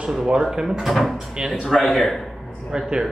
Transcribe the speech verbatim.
So the water coming in? It's right here. Right there.